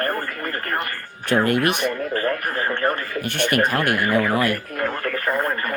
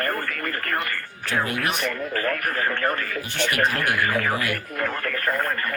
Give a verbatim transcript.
Joe Davies? Interesting county in Illinois.